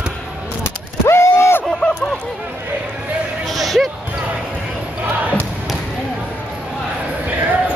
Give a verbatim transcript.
Shit!